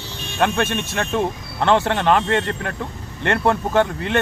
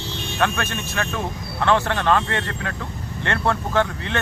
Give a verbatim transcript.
confession ఇచ్చినట్టు అనవసరంగా నా పేరు చెప్పినట్టు లేనిపోని పుకార్లు వీళ్ళే